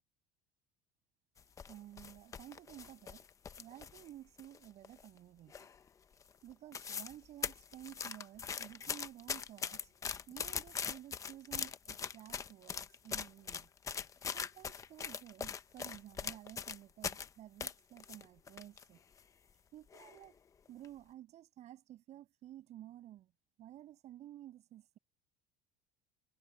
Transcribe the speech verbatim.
And uh, trying to think of it, writing makes you a better communicator. Because once you have spent years editing your own thoughts, you will get good at choosing exact words in a meaning. Sometimes those words, for example, I write on the text that looks like a microwave stick. People are like, bro, I just asked if you're free tomorrow. Why are you sending me this essay?